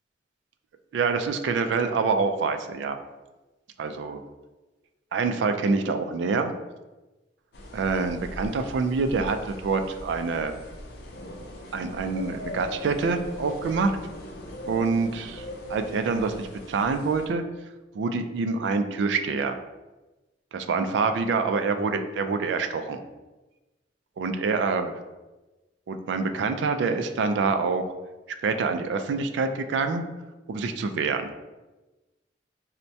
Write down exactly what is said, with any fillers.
Ja, das ist generell aber auch Weiße, ja. Also, einen Fall kenne ich da auch näher. Äh, 'n Bekannter von mir, der hatte dort eine ein eine Gaststätte aufgemacht und als er dann das nicht bezahlen wollte, wurde ihm ein Türsteher, das war 'n farbiger, aber er wurde der wurde erstochen. Und er und mein Bekannter, der ist dann da auch später an die Öffentlichkeit gegangen, um sich zu wehren.